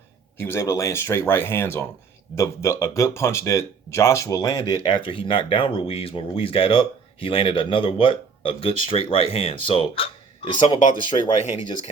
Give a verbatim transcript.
He was able to land straight right hands on him. The, the a good punch that Joshua landed after he knocked down Ruiz, when Ruiz got up, he landed another what? A good straight right hand. So there's something about the straight right hand he just can't.